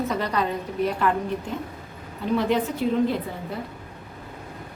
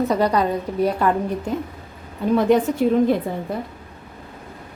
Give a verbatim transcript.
सगळ्या कारल्याच्या बिया काढून घेते आणि मध्ये असं चिरून घ्यायचं. नंतर